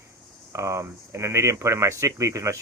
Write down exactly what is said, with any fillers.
Um, and then they didn't put in my sick leave because my